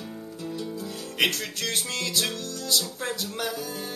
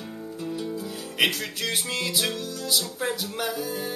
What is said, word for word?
Introduce me to some friends of mine.